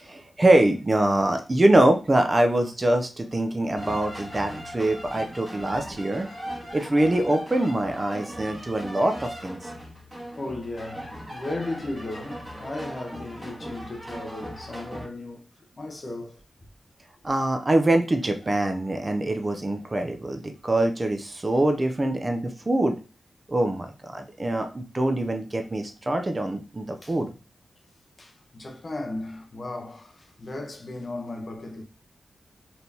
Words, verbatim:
Hey, uh, you know, I was just thinking about that trip I took last year. It really opened my eyes uh, to a lot of things. Oh yeah, where did you go? I have been itching to travel somewhere new myself. Uh, I went to Japan and it was incredible. The culture is so different and the food. Oh my god, uh, don't even get me started on the food. Japan, wow, that's been on my bucket